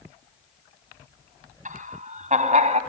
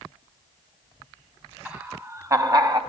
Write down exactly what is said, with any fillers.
(no speech)